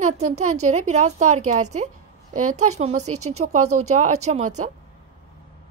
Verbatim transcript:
Yaptığım tencere biraz dar geldi. E, taşmaması için çok fazla ocağı açamadım.